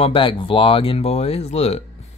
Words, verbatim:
I'm back vlogging, boys. Look.